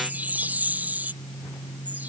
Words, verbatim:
(no speech)